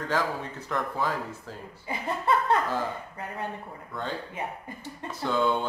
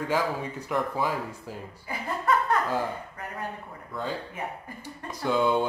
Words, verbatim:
that when we could start flying these things. Uh, right around the corner. Right? Yeah. So.